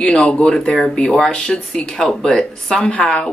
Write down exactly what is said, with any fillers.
you know, go to therapy, or I should seek help, but somehow